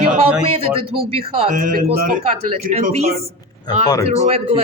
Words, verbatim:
Palpated, it will be hot because for cartilage, and these are the red glasses.